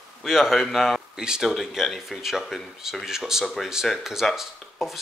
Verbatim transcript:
We are home now. We still didn't get any food shopping, so we just got Subway instead, because that's obviously